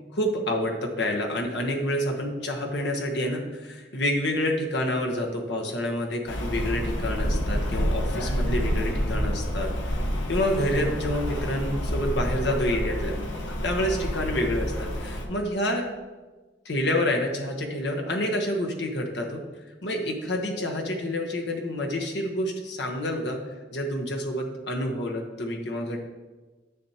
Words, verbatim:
खूप आवडतं प्यायला आणि अनेक वेळेस आपण चहा पिण्यासाठी आहे ना, वेगवेगळ्या ठिकाणावर जातो. पावसाळ्यामध्ये काही वेगळे ठिकाण असतात किंवा ऑफिसमधले वेगळे ठिकाण असतात किंवा घरात जेव्हा मित्रांसोबत बाहेर जातो एरियातल्या, त्यावेळेस ठिकाण वेगळे असतात. मग ह्या ठेल्यावर आहे ना, चहाच्या ठेल्यावर अनेक अशा गोष्टी घडतात हो. मग एखादी चहाच्या ठेल्यावरची एखादी मजेशीर गोष्ट सांगाल का, ज्या तुमच्यासोबत अनुभवलात तुम्ही किंवा घड